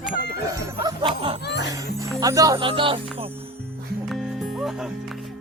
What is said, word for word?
안다 안다